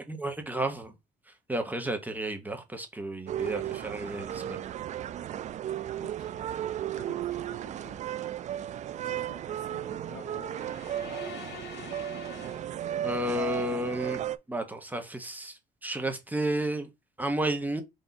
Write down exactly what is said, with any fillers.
Ouais, grave. Et après, j'ai atterri à Uber parce que eBay avait fermé la semaine. Euh... Bah attends, ça a fait... Je suis resté un mois et demi.